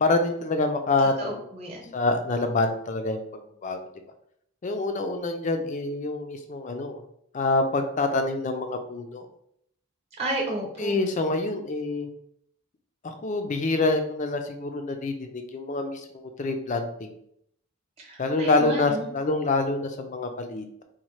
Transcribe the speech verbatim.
Para din talaga Totoo makatulong po yan. sa na labanan talaga yung pagbabago, 'di ba? Yung unang-una diyan, eh, yung mismong ano, ah, pagtatanim ng mga puno. Ay, opo. Kasi sa ngayon, eh, ako bihira ko na lang siguro nadidinig yung mga mismong tree planting. Ayun Lalong-lalo nga na 'no. lalong-lalo na sa mga balita.